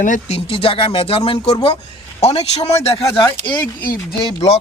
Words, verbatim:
তিনটি জায়গায় মেজারমেন্ট করব। অনেক সময় দেখা যায় এই যে ব্লক